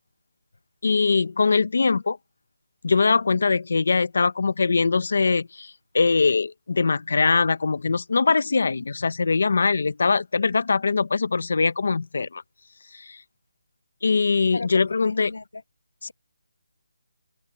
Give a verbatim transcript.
Y con el tiempo, yo me daba cuenta de que ella estaba como que viéndose eh, demacrada, como que no, no parecía ella, o sea, se veía mal, estaba, de verdad estaba perdiendo peso, pero se veía como enferma. Y Pero yo le porque pregunté, imagínate.